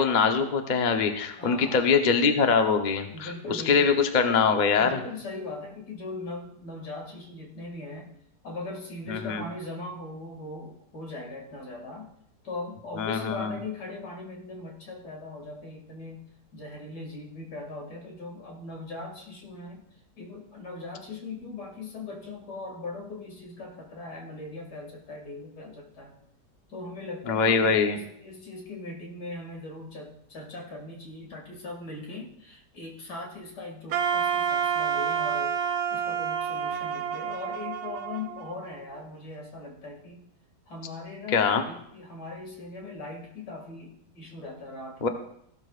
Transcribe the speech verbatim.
वो नाजुक होते हैं अभी, उनकी तबीयत जल्दी खराब होगी। बिल्कुल उसके लिए भी कुछ करना होगा यार। बिल्कुल सही बात है, क्योंकि जो नव नवजात शिशु जितने भी हैं, अब अगर सीवरेज का हम्म। पानी जमा हो हो हो जाएगा इतना ज्यादा, तो अब ऑब्वियस हम्म सी बात है हम्म। कि खड़े पानी में इतने मच्छर पैदा हो जाते हैं, इतने जहरीले जीव भी पैदा होते हैं, तो जो अब नवजात शिशु हैं, इवन नवजात शिशु ही क्यों, बाकी सब बच्चों को और बड़ों को भी इस चीज का खतरा है, मलेरिया फैल सकता है, डेंगू फैल सकता है। तो हमें लगता है वही कि वही। इस इस चीज की मीटिंग में हमें जरूर चर, चर्चा करनी चाहिए, ताकि सब मिलके एक साथ इसका एकजुटता से फैसला लें और इसका कोई एक सोल्यूशन निकले। और एक प्रॉब्लम और है यार, मुझे ऐसा लगता है कि हमारे ना क्या? लाइट हमारे इस एरिया में लाइट की काफी इशू रहता है रात वो को।